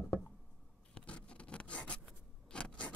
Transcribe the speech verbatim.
(no speech)